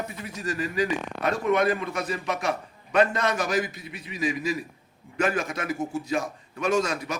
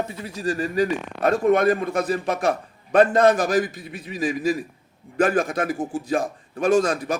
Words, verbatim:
pikipiki nene nene ariko lwali emotoka z'empaka bannanga bayi pikipiki bine binene bali bakatandika okujja ne balowooza nti